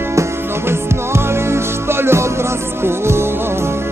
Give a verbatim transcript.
Но мы знали, что лед расколот